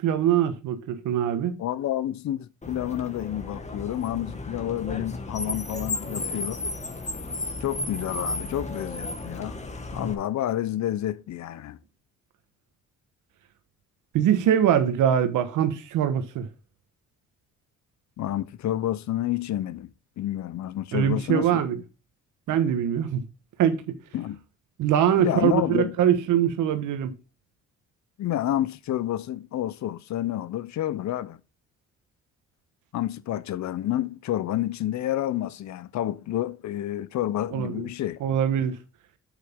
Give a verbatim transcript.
Pilavına nasıl bakıyorsun abi? Vallahi hamsi pilavına da iyi bakıyorum. Hamsi pilavı benim halam falan yapıyor. Çok güzel abi. Çok lezzetli ya. Allah bariz lezzetli yani. Bir de şey vardı galiba, hamsi çorbası. Hamsi çorbasını hiç yemedim. Bilmiyorum. Hamsi Öyle bir çorbası şey var nasıl? mı? Ben de bilmiyorum. Belki lahana Ya ne çorbasıyla oldu? karıştırmış olabilirim. Ben hamsi çorbası olsa olsa ne olur? Şey olur abi. Hamsi parçalarının çorbanın içinde yer alması yani. Tavuklu e, çorba gibi bir Olabilir. şey. Olabilir.